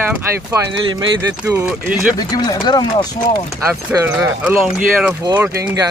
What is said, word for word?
I finally made it to Egypt after a long year of working.